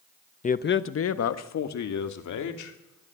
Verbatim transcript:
He appeared to be about forty years of age,